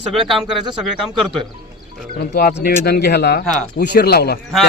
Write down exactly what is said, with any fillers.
सगळं काम करायचं, सगळे काम करतोय. परंतु आज निवेदन घ्यायला उशीर लावला.